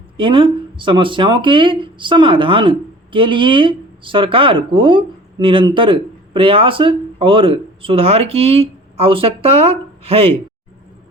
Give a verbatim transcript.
इन समस्याओं के समाधान के लिए सरकार को निरंतर प्रयास और सुधार की आवश्यकता है।